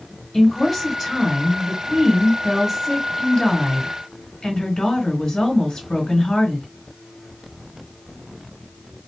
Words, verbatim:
In course of time the queen fell sick and died, and her daughter was almost broken hearted.